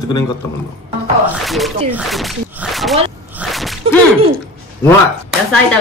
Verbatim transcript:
그런 것도 몰라. 아까 왔어. 와. 와. 야사이다.